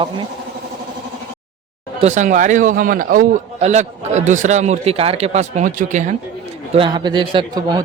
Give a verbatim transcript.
में। तो संगवारी हो हमन अउ अलग दूसरा मूर्तिकार के पास पहुंच चुके हैं। तो यहाँ पे देख सकते हो बहुत